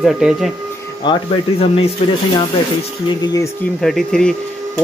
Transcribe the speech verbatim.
Attach हैं। आठ batteries हमने इस वजह से यहाँ पे अटैच की है कि ये स्कीम थर्टी थ्री